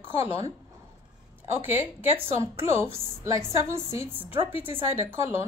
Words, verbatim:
column. Okay, get some cloves, like seven seeds, drop it inside the column.